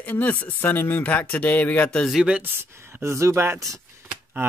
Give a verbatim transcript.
In this Sun and Moon pack today, we got the Zubats, Zubat, uh,